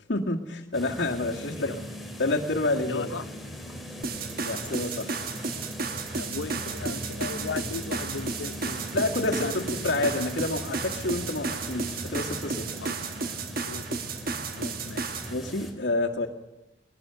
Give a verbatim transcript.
انا غششتك ثلاث ارباع الاجابه. لا كده صفر صفر عادي، انا كده ما وقعتكش وانت ما وقعتنيش، كده صفر صفر. ماشي آه طيب